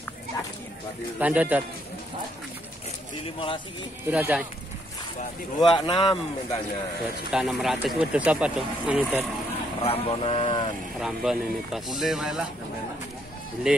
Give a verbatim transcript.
Bandodot. Berapa? dua puluh enam mintanya. dua juta enam ratus. Wedus apa tuh? Anu Dot. Rambonan. Rambon ini pas. Boleh lah. Boleh.